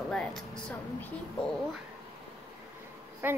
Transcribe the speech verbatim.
let some people friend